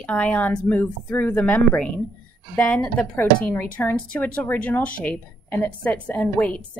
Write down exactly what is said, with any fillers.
ions move through the membrane, then the protein returns to its original shape and it sits and waits